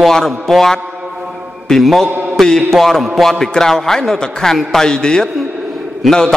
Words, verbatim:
ปอรมปอดปีมกปีปอรมปอดปีกราวหายเนื้อตะคันไตเดียดเนื้อ